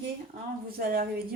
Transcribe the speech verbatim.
hein, vous allez arriver